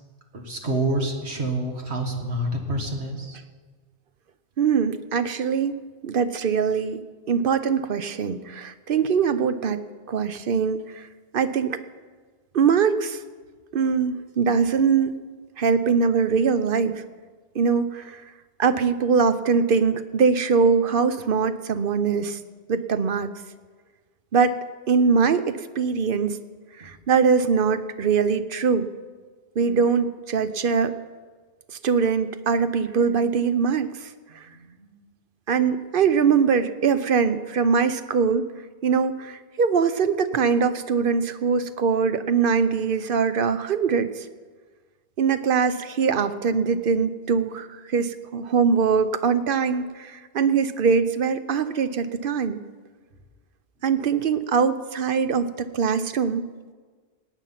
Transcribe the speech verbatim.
Scores show how smart a person is. Hmm, actually, that's really important question. Thinking about that question, I think marks mm, doesn't help in our real life. You know, uh, people often think they show how smart someone is with the marks, but in my experience, that is not really true. We don't judge a student or a people by their marks. And I remember a friend from my school, you know, he wasn't the kind of students who scored nineties or uh, hundreds. In the class, he often didn't do his homework on time, and his grades were average at the time. And thinking outside of the classroom,